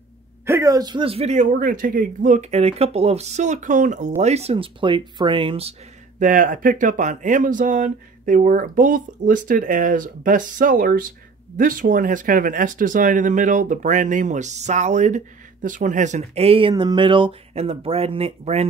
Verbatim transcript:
Hey guys, for this video we're going to take a look at a couple of silicone license plate frames that I picked up on Amazon. They were both listed as best sellers. This one has kind of an S design in the middle. The brand name was Solid. This one has an A in the middle, and the brand, na brand